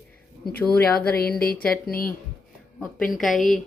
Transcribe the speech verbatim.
ಚೂರು ಯಾವ್ದಾರು ಹಿಂಡಿ ಚಟ್ನಿ ಉಪ್ಪಿನಕಾಯಿ